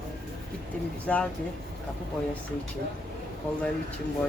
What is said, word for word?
Gittim güzel bir kapı boyası için, kolları için boya.